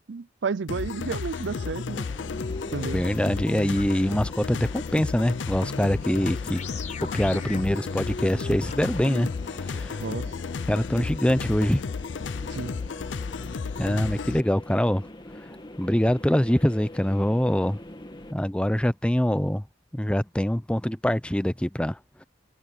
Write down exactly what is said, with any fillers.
Faz igual e realmente dá certo. Também. Verdade, e aí umas cópias até compensa, né? Igual os caras que, que copiaram primeiro os podcasts aí se deram bem, né? Nossa. Os caras tão gigantes hoje. Sim. Ah, mas que legal, cara. Ó, obrigado pelas dicas aí, cara. Vou... Agora eu já tenho, já tenho um ponto de partida aqui pra,